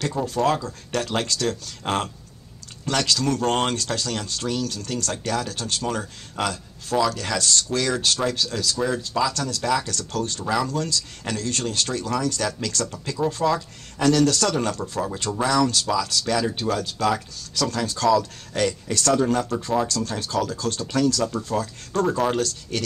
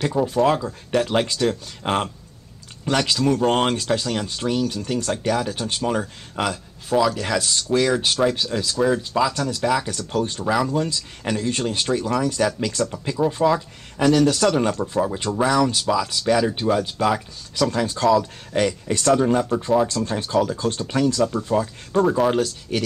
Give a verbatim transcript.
pickerel frog or that likes to uh, likes to move along, especially on streams and things like that. It's a smaller uh, frog that has squared stripes, uh, squared spots on his back as opposed to round ones, and they're usually in straight lines. That makes up a pickerel frog. And then the southern leopard frog, which are round spots spattered to its back, sometimes called a, a southern leopard frog, sometimes called a coastal plains leopard frog. But regardless, it